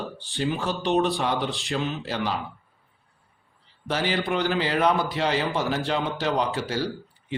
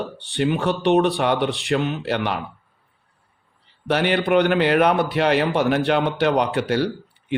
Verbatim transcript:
സിംഹത്തോട് സാദൃശ്യം എന്നാണ്. ദാനിയേൽ പ്രവചനം ഏഴാം അധ്യായം പതിനഞ്ചാമത്തെ വാക്യത്തിൽ